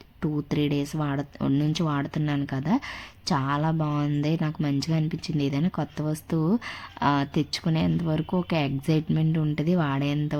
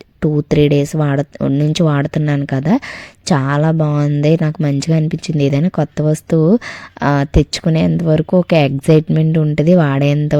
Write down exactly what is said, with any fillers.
Two three days వాడ నుంచి వాడుతున్నాను కదా, చాలా బాగుంది. నాకు మంచిగా అనిపించింది. ఏదైనా కొత్త వస్తువు తెచ్చుకునేంత వరకు ఒక ఎగ్జైట్మెంట్ ఉంటుంది, వాడేంత